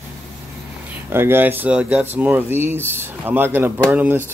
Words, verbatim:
Alright guys, so I got some more of these. I'm not going to burn them this time.